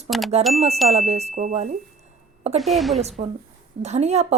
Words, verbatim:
spoon garam masala వేసుకోవాలి, ఒక table spoon ధనియా